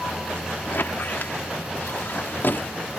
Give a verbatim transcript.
(no speech)